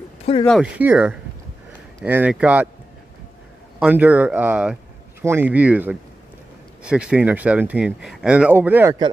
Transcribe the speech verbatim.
put it out here, and it got under uh, twenty views, like sixteen or seventeen. And then over there, it got